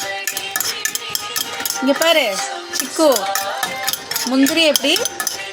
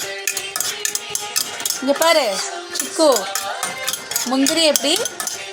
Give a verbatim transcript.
இங்கே பாரு சிக்கு, முந்திரி எப்படி